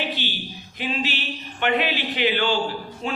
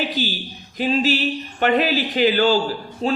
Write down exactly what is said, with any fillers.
कि हिंदी पढ़े लिखे लोग